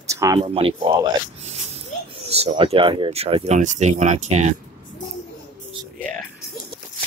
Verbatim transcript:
time or money for all that. So I'll get out here and try to get on this thing when I can. So yeah.